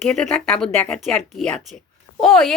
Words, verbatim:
খেতে থাক, তারপর দেখাচ্ছি আর কি আছে। ও